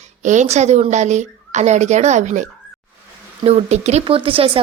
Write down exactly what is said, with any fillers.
ఏం చదివి ఉండాలి అని అడిగాడు అభినయ్. నువ్వు డిగ్రీ పూర్తి చేసావు